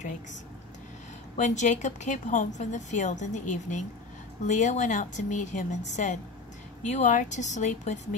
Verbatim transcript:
drakes. When Jacob came home from the field in the evening, Leah went out to meet him and said, "You are to sleep with me."